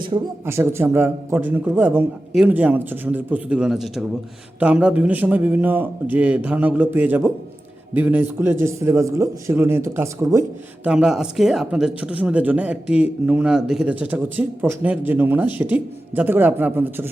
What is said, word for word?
করব আশা করছি আমরা কন্টিনিউ করব এবং এই অনুযায়ী আমাদের ছোট সন্তানের প্রস্তুতিগুলো নেওয়ার চেষ্টা করব। তো আমরা বিভিন্ন সময় বিভিন্ন যে ধারণাগুলো পেয়ে যাব, বিভিন্ন স্কুলের যে সিলেবাসগুলো সেগুলো নিয়ে তো কাজ করবই। তো আমরা আজকে আপনাদের ছোট সন্তানদের জন্য একটি নমুনা দেখে দেওয়ার চেষ্টা করছি, প্রশ্নের যে নমুনা সেটি, যাতে করে আপনারা আপনাদের ছোট